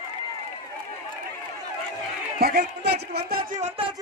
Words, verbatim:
பக்கத்து வந்தாச்சு வந்தாச்சு வந்தாச்சு